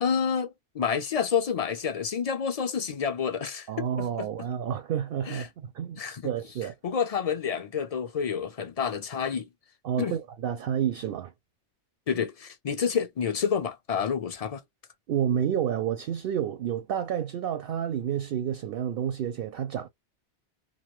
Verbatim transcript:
呃，马来西亚说是马来西亚的，新加坡说是新加坡的。哦，哇哦，是是，不过他们两个都会有很大的差异。哦，会有很大差异是吗？对对，你之前你有吃过马啊肉骨茶吗？我没有哎，我其实有有大概知道它里面是一个什么样的东西，而且它长